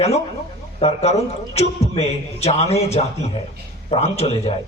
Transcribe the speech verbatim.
কেন? তার কারণ চুপ মে জানে জাতি হ্যায়, প্রাণ চলে যায়।